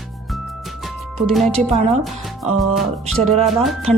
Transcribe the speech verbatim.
पुदिन्याची पानं शरीराला थंड